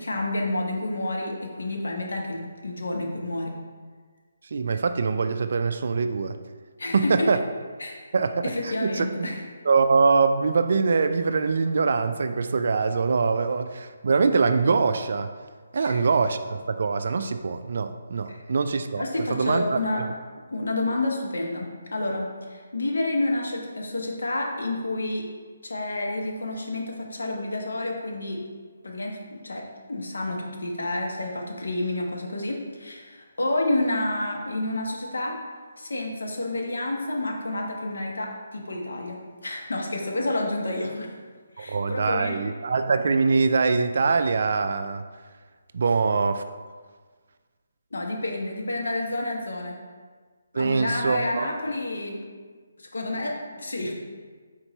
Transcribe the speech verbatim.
cambia il modo in cui muori e quindi poi metà anche il giorno in cui muori. Sì, ma infatti non voglio sapere nessuno dei due. Effettivamente. No, mi va bene vivere nell'ignoranza in questo caso, no, veramente l'angoscia, è l'angoscia questa cosa, non si può, no, no, non ci sto. Questa Questa faccio domanda, una, una domanda stupenda. Allora, vivere in una so- società in cui c'è il riconoscimento facciale obbligatorio, quindi praticamente cioè, sanno tutto di te, se hai fatto crimini o cose così, o in una, in una società senza sorveglianza ma con alta criminalità tipo l'Italia. No, scherzo, questa l'ho aggiunta io. oh dai, Proprio alta criminalità in Italia, boh, no, dipende, dipende dalle zone a zone. A penso. Milano e a Napoli, secondo me, sì.